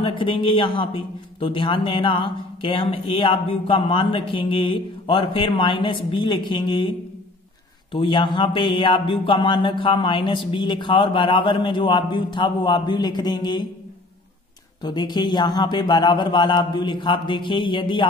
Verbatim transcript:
रख देंगे यहाँ पे। तो ध्यान देना कि हम ए ऑफ बी का मान रखेंगे और फिर माइनस बी लिखेंगे। तो यहाँ पे ए ऑफ बी का मान रखा, माइनस बी लिखा और बराबर में जो ऑफ बी था वो ऑफ बी लिख देंगे। तो देखिए यहाँ पे बराबर वाला ऑफ बी लिखा। आप देखिए यदि